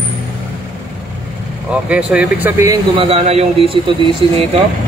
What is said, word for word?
Okay, so ibig sabihin gumagana yung D C to D C nito.